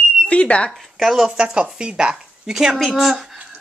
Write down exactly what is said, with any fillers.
Feedback. Got a little, that's called feedback. You can't be,